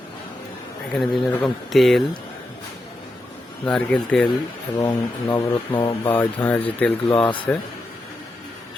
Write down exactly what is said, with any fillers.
এখানে বিভিন্ন রকম তেল, নারকেল তেল এবং নবরত্ন বা ওই ধরনের যে তেলগুলো আছে